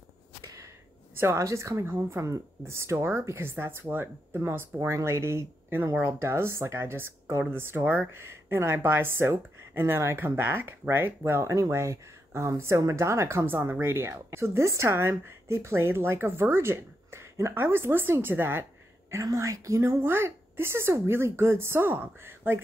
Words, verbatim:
So I was just coming home from the store because that's what the most boring lady in the world does. Like, I just go to the store and I buy soap and then I come back, right? Well, anyway, um, so Madonna comes on the radio. So this time they played Like a Virgin. And I was listening to that and I'm like, you know what? This is a really good song. Like,